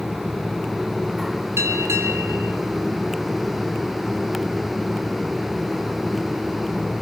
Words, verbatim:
(no speech)